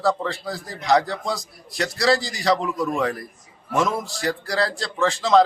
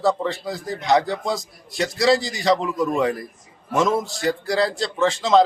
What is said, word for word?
प्रश्न भाजप शेतकऱ्यांची दिशाभूल करू राहिले म्हणून शेतकऱ्यांचे प्रश्न